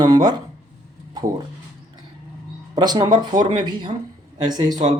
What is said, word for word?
number four प्रश्न number four में भी हम ऐसे ही सॉल्व